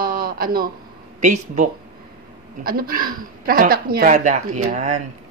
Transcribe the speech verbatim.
Uh, ano? Facebook. Ano pa? Product niya. Product yan.